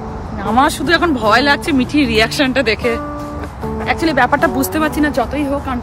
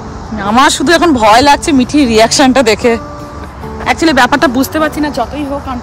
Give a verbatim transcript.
আমার শুধু এখন ভয় লাগছে মিঠির রিয়াকশনটা দেখে। অ্যাকচুয়ালি ব্যাপারটা বুঝতে পারছি না, যতই হোক